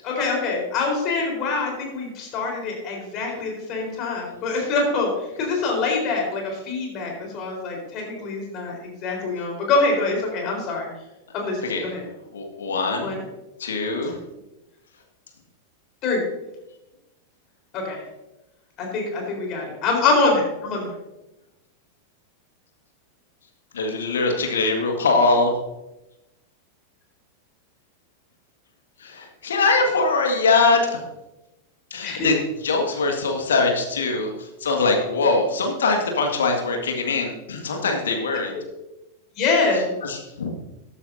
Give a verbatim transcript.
Okay, okay. I was saying, wow, I think we started it exactly at the same time, but no, because it's a layback, like a feedback. That's why I was like, technically, it's not exactly on. But go ahead, go ahead. It's okay. I'm sorry. I'm listening. Okay, Go ahead. w- one, One, two. three. Okay. I think I think we got it. I'm I'm on there. I'm on there. A little chicken RuPaul. Can I afford a yacht? The jokes were so savage too. So I was like, whoa. Sometimes the punchlines were kicking in, sometimes they weren't. Yeah.